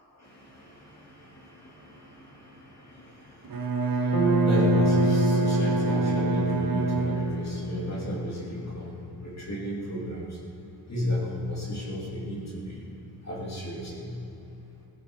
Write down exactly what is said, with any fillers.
That's a massive societal challenge we need to address. Universal basic income, retraining programs. These are conversations we need to be having seriously.